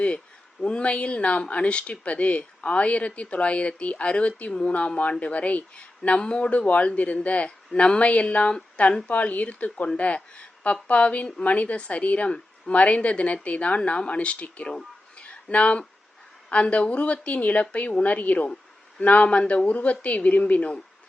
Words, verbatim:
உண்மையில் நாம் அனுஷ்டிப்பது ஆயிரத்தி தொள்ளாயிரத்தி அறுபத்தி மூணாம் ஆண்டு வரை நம்மோடு வாழ்ந்திருந்த, நம்மையெல்லாம் தன்பால் ஈர்த்து கொண்ட பப்பாவின் மனித சரீரம் மறைந்த தினத்தை தான் நாம் அனுஷ்டிக்கிறோம். நாம் அந்த உருவத்தின் இழப்பை உணர்கிறோம். நாம் அந்த உருவத்தை விரும்பினோம்.